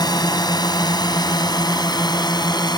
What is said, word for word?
(no speech)